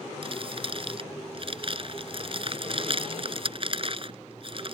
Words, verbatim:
(no speech)